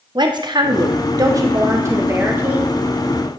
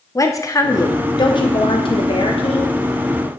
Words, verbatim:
Whence come you? Don't you belong to the barricade?